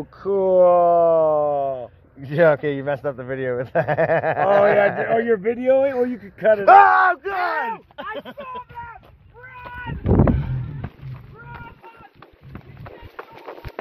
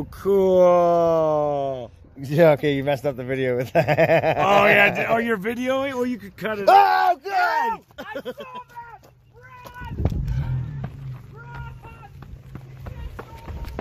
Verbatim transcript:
Cool. Yeah, okay, you messed up the video with that. Oh, yeah. Oh, you're videoing? Or you could cut it. Oh, good! I saw that!